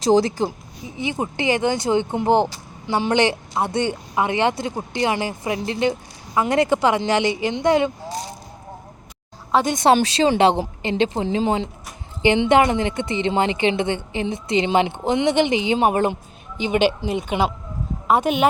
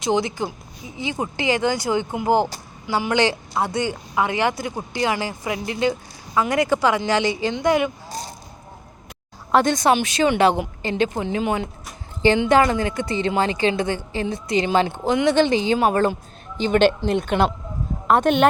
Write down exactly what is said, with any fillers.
ചോദിക്കും, ഈ കുട്ടി ഏതാണെന്ന് ചോദിക്കുമ്പോൾ നമ്മൾ അത് അറിയാത്തൊരു കുട്ടിയാണ് ഫ്രണ്ടിൻ്റെ അങ്ങനെയൊക്കെ പറഞ്ഞാൽ എന്തായാലും അതിൽ സംശയം ഉണ്ടാകും. എൻ്റെ പൊന്നുമോൻ എന്താണ് നിനക്ക് തീരുമാനിക്കേണ്ടത് എന്ന് തീരുമാനിക്കും. ഒന്നുകിൽ നീയും അവളും ഇവിടെ നിൽക്കണം, അതല്ല